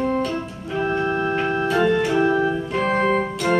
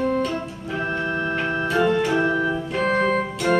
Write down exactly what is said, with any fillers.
(no speech)